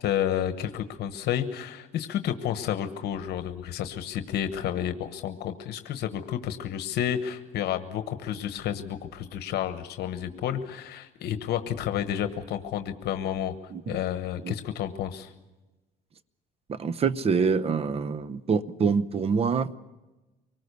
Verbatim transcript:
Tu quelques conseils. Est-ce que tu penses que ça vaut le coup, genre, d'ouvrir sa société et travailler pour son compte? Est-ce que ça vaut le coup? Parce que je sais qu'il y aura beaucoup plus de stress, beaucoup plus de charges sur mes épaules. Et toi qui travailles déjà pour ton compte depuis un moment, euh, qu'est-ce que tu en penses? Bah, en fait, c'est euh, pour, pour, pour moi.